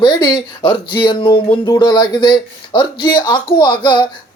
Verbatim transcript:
ಬೇಡಿ ಅರ್ಜಿಯನ್ನು ಮುಂದೂಡಲಾಗಿದೆ. ಅರ್ಜಿ ಹಾಕುವಾಗ